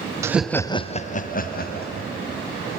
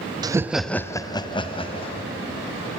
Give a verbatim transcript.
(no speech)